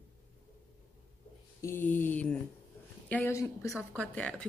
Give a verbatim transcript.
E, e aí a gente, o pessoal ficou até...